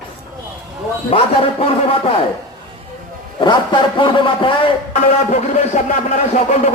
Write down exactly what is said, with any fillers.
বাজারের পূর্ব মাথায়, রাস্তার পূর্ব মাথায় আমরা ফকিরের সামনে আপনারা সকল